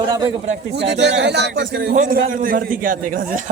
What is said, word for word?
और आप एक प्रैक्टिस कर भर्ती क्या